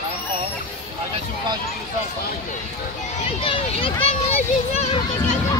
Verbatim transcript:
大家去发去去上班去。